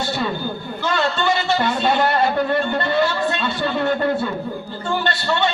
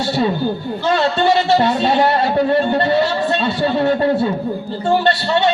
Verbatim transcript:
তোমার বাবা এত লোক দেখে আশ্চর্য হয়ে পড়েছে তোমরা সবাই